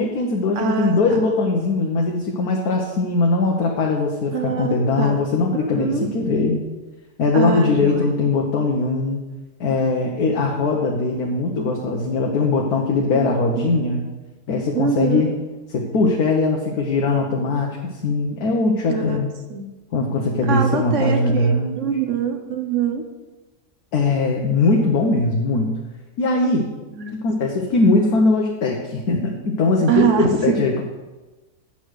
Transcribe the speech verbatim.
quinhentos e dois ah, tem dois botõezinhos, mas eles ficam mais para cima, não atrapalha você a ficar ah, com o dedão, tá. Você não clica nele sem querer. É, do ah, lado direito não tem botão nenhum. É, a roda dele é muito gostosinha, ela tem um botão que libera a rodinha, e aí você consegue, uhum. Você puxa ela e ela fica girando automático, assim, é útil até. Quando, quando você quer ah, descer uma página dela. Uhum, uhum. É muito bom mesmo, muito. E aí, o que acontece? Eu fiquei muito fã da Logitech. Então, assim, tudo que eu